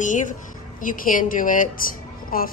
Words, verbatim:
leave, you can do it off